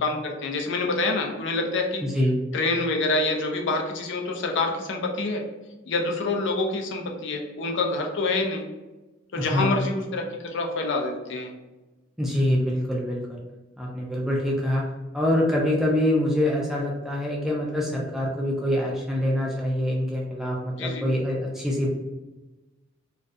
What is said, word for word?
काम करते हैं। जैसे मैंने बताया ना, उन्हें लगता है कि जी। ट्रेन वगैरह या जो भी बाहर की चीज़ें, वो तो सरकार की संपत्ति है या दूसरों लोगों की संपत्ति है, उनका घर तो है ही नहीं। तो जहाँ हाँ। मर्ज़ी उस तरह की कचरा फैला देते हैं। जी, बिल्कुल, बिल्कुल। आपने बिल्कुल ठीक कहा और कभी-कभी मुझे ऐसा लगता है कि मतलब सरकार को भी कोई एक्शन लेना चाहिए इनके खिलाफ जी, मतलब जी। कोई अ, अच्छी-सी